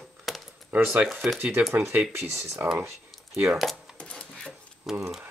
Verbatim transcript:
There's like fifty different tape pieces on here. Mm.